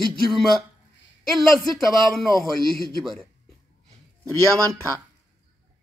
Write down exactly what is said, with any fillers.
hijibma illa sita babu no ho yi hijibare biya man ta